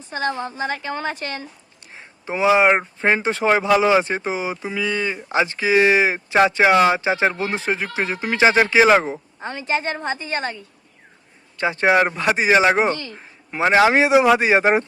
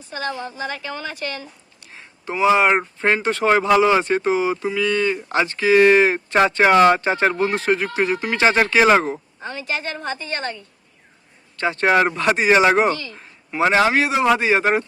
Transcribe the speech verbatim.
আসসালাম, আপনারা কেমন আছেন? তোমার ফ্রেন্ড তো সবাই ভালো আছে, তো তুমি আজকে চাচা চাচার বন্ধুর সাথে যুক্ত হয়েছো। তুমি চাচার কে লাগো? আমি চাচার ভাতিজা লাগি। চাচার ভাতিজা লাগো? মানে আমিও তো ভাতিজা, তার